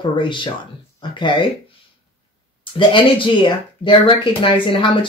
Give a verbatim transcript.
operation. Okay. The energy, they're recognizing how much